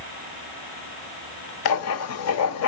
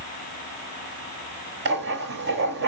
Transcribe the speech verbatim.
(no speech)